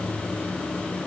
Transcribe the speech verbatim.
(no speech)